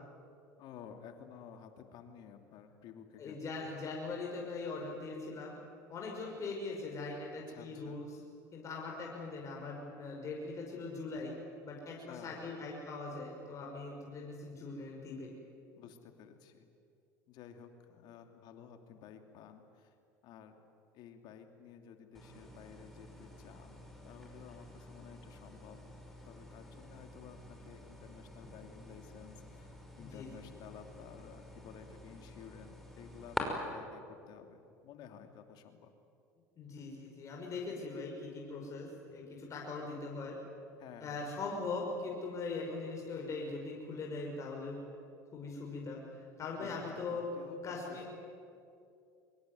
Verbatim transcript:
ও এখনো হাতে পাননি আপনার প্রিবুকে এই গেছে জান কিনা? জানুয়ারিতে ভাই অর্ডার দিয়েছিলাম। অনেকজন পেয়ে গিয়েছে জানি না এটা আচ্ছা, কি আচ্ছা। রুলস। কিন্তু আমারটা এখনো দেয়নি। আমার আ ডেট লিখা ছিল জুলাই। বাট এক মাস হ্যাঁ, হ্যাঁ। আগেই বাইক পাওয়া যায়। তো আমি ধরে নিছি জুনে দিবে। বুঝতে পেরেছি। যাই হোক আ ভালো আপনি বাইক পান। আর এই বাইক নিয়ে যদি দেশের বাইরে যেতে চান, তাহলেও আমার কাছে মনে হয় এটা সম্ভব। তবে তার জন্য হয়তোবা আপনাকে ইন্টারন্যাশনাল ড্রাইভিং লাইসেন্স, জি, জি। ইন্টারন্যাশনাল আপনার আ কি বলে এটাকে ইন্সুরেন্স এগুলা আপনাকে আগে করতে হবে। মনে হয় যথাসম্ভব। জি, জি, জি। আমি দেখেছি ভাই কি, কি প্রসেস। এ কিছু টাকাও দিতে হয়। হ্যাঁ, অ্যা হ্যাঁ। সম্ভব কিন্তু ভাই এখন জিনিসটা ওইটাই যদি খুলে দেন তাহলে খুবই সুবিধা। কারণ ভাই হ্যাঁ, আমি তো এটা দিতে হবে। আর কাশ্মীর